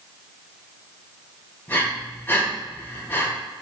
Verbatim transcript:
(no speech)